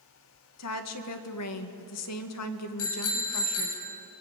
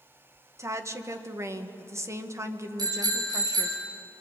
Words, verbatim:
Dad shook out the rain, at the same time giving a gentle pressure to